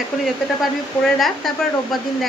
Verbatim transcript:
এখনই যতটা পারবি পরে রাখ, তারপর রোববার দিন